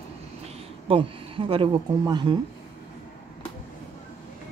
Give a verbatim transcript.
Bom, agora eu vou com o marrom.